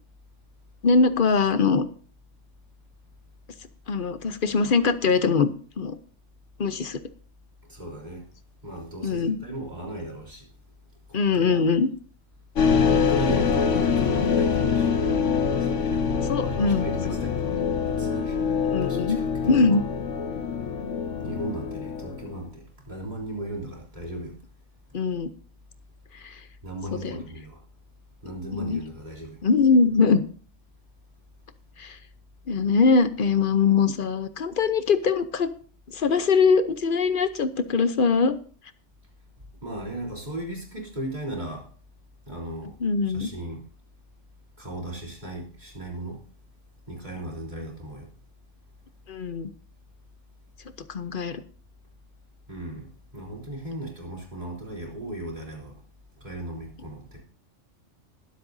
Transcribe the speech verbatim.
連絡は、あの、すあの、助けしませんかって言われても、もう、無視する。そうだね。まあどうせ絶うん。対もう会わないだろうし、うんこっからうんうん。本当にいいのか悪いのか分かんないだろうし、そういうそう、うの決めん、そう。決めてたけど、次うんそっちかけてうん。うるわ。ん。日本なんてね、東京なんて何万人もいるんだから大丈夫よ。うん。何万人どそうだよね。ころでもいいわ。何千万人いるんだから大丈夫よ。うん。うん。いやね、えーまあもうさ、簡単に決定もか探せる時代になっちゃったからさ。まあね、なんかそういうリスケッチ取りたいなら、あのうん。写真、顔出ししないしないものに変えるのは全然ありだと思うよ。うん。ちょっと考える。うん。まあ本当に変な人がもしこのアウトライヤー多いようであれば変えるのも一個の手。